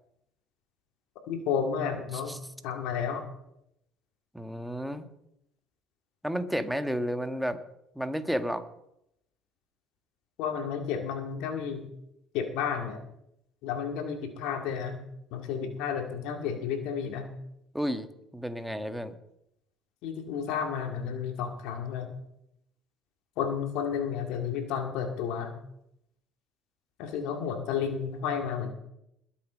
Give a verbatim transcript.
พี่โฟมมากน้องทำมาแล้วอืมแล้วมันเจ็บไหมหรือหรือมันแบบมันไม่เจ็บหรอกพวกมันไม่เจ็บมันก็มีเจ็บบ้างนะแล้วมันก็มีผิดพลาดด้วยนะมันเคยผิดพลาดแบบถึงขั้นเสียชีวิตก็มีนะอุ้ยมันเป็นยังไงเพื่อนที่ที่กูทราบมาเนี่ยมันมีสองครั้งเลยคนคนหนึ่งเนี่ยเสียชีวิตตอนเปิดตัวก็คือเขาโหนสลิงห้อยมาเหมือน